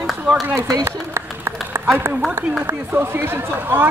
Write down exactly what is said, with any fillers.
organization. I've been working with the association so on